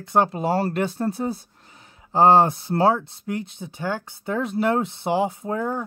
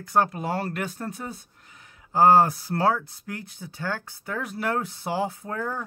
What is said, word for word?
picks up long distances. Uh, smart speech to text. There's no software